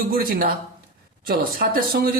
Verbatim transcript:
করেছি না। চলো সাতের সঙ্গে